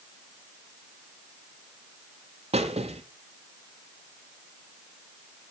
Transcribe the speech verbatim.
(no speech)